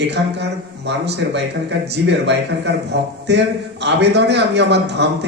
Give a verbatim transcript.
এখানকার মানুষের বা এখানকার জীবের বা এখানকার ভক্তের আবেদনে আমি আমার ধাম